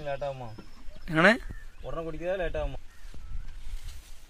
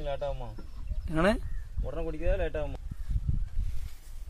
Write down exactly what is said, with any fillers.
Late ஆகுமா? என்னண்ணே உடனே குடிக்கிறதா லேட் ஆகுமா?